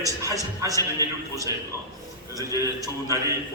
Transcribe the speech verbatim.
하시는 일을 보세요. 그래서 이제 좋은 날이